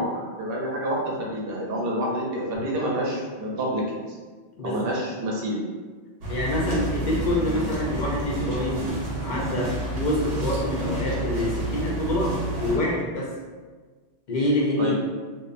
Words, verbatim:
بيبقى هي حاجة واحدة فريدة، العملة الواحدة دي بتبقى فريدة ما لهاش duplicate أو ما بالضبط. لهاش مثيل. يعني مثلًا البيتكوين ده مثلًا الواحد بيتكوين عدى وصل وصل في الأوقات لستين ألف دولار، الواحد بس. ليه؟ لإن أيوه.